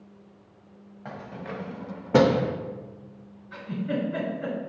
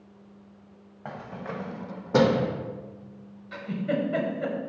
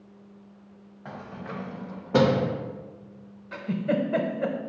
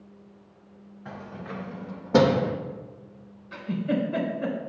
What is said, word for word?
(no speech)